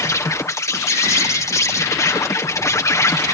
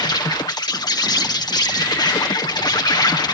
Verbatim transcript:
(no speech)